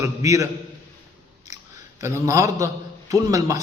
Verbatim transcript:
كبيرة. فأنا النهاردة طول ما المحصول